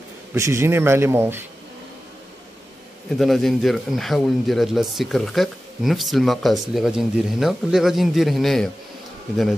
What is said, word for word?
باش يجيني مع لي مونش. اذا غادي ندير نحاول ندير هاد لاستيك رقيق نفس المقاس اللي غادي ندير هنا اللي غادي ندير هنايا. اذا